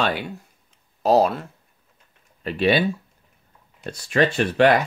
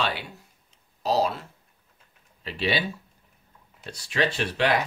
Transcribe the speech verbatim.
line on again, it stretches back